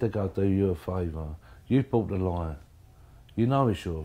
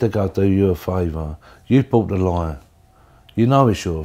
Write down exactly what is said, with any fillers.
to go do you a favour. You bought the lie. You know it's your